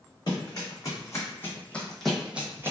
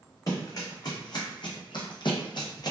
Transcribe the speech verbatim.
(no speech)